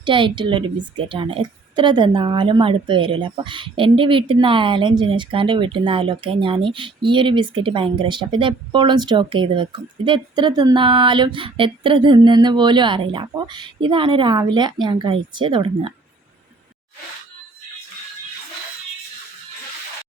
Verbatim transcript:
ആയിട്ടുള്ളൊരു ബിസ്ക്കറ്റാണ്. എത്ര തന്നാലും മടുപ്പ് വരില്ല. അപ്പോൾ എൻ്റെ വീട്ടിൽ നിന്നായാലും ജിനേഷ് ഖാൻ്റെ വീട്ടിൽ നിന്നായാലും ഒക്കെ ഞാൻ ഈ ഒരു ബിസ്ക്കറ്റ് ഭയങ്കര ഇഷ്ടം. അപ്പോൾ ഇത് എപ്പോഴും സ്റ്റോക്ക് ചെയ്ത് വെക്കും. ഇത് എത്ര തിന്നാലും എത്ര തിന്നെന്ന് പോലും അറിയില്ല. അപ്പോൾ ഇതാണ് രാവിലെ ഞാൻ കഴിച്ച് തുടങ്ങുക.